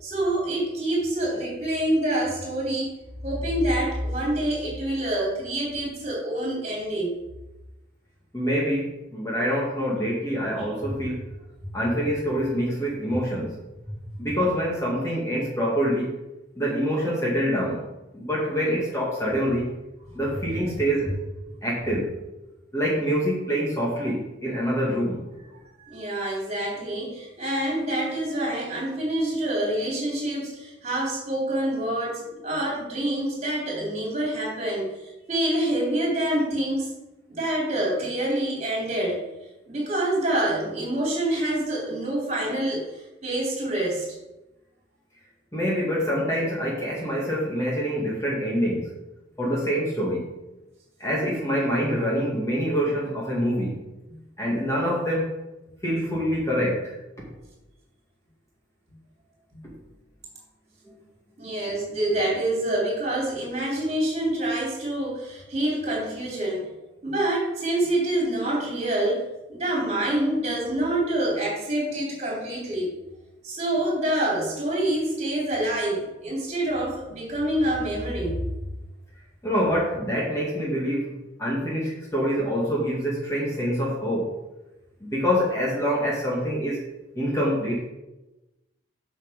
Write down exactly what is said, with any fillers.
So it keeps uh, replaying the story, hoping that one day it will uh, create its own ending. Maybe, but I don't know. Lately, I also feel unfinished stories mixed with emotions. Because when something ends properly, the emotions settle down. But when it stops suddenly, the feeling stays active, like music playing softly in another room. Yeah, exactly. And that is why unfinished uh, relationships, half spoken words, or dreams that uh, never happened feel heavier than things that uh, clearly ended because the emotion has uh, no final place to rest. Maybe, but sometimes I catch myself imagining different endings for the same story, as if my mind running many versions of a movie, and none of them feel fully correct. Yes, th- that is uh, because imagination tries to heal confusion. But since it is not real, the mind does not uh, accept it completely. So the story stays alive instead of becoming a memory. You know what? That makes me believe unfinished stories also gives a strange sense of hope. Because as long as something is incomplete,